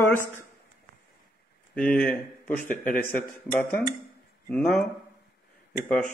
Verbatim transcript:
First, we push the reset button. Now we push